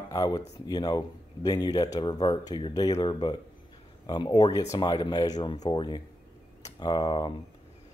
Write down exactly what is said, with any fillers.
I would, you know, then you'd have to revert to your dealer, but um, or get somebody to measure them for you. Um,